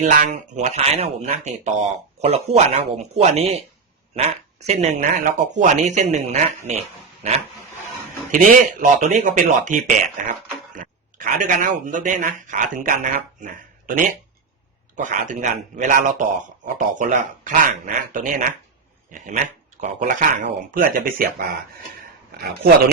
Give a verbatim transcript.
รางหัวท้ายนะผมนะนี่ต่อคนละขั้วนะผมขั้วนี้นะเส้นหนึ่งนะแล้วก็ขั้วนี้เส้นหนึ่งนะนี่นะทีนี้หลอดตัวนี้ก็เป็นหลอด ที แปด นะครับนะขาด้วยกันนะผมตัวนี้นะขาถึงกันนะครับนะตัวนี้ก็ขาถึงกันเวลาเราต่อเราต่อคนละข้างนะตัวนี้นะเห็นไหมต่อคนละข้างครับผมเพื่อจะไปเสียบอ่าขั้วตัวนี้